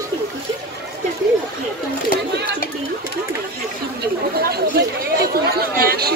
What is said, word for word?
Phần thứ nhất, đặc biệt là thẻ tăng trưởng được chế biến từ các loại hạt dinh dưỡng và thảo dược theo phương pháp